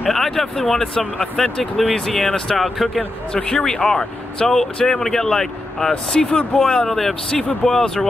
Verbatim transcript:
And I definitely wanted some authentic Louisiana style cooking, so here we are. So today I'm gonna get like a seafood boil. I know they have seafood boils or